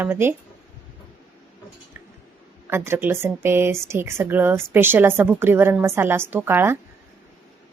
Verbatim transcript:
त्यामध्ये अद्रक लसूण पेस्ट, हे सगळं स्पेशल असा भुकरी वरण मसाला असतो काळा,